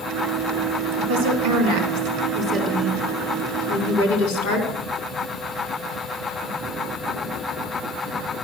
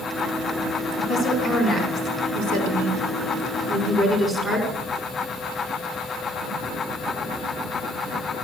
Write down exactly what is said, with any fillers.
Professor Aronnax, he said to me, are you ready to start?